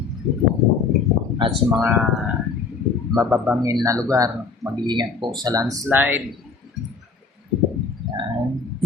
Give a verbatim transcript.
At sa mga mababangin na lugar, mag-iingat po sa landslide. Yan.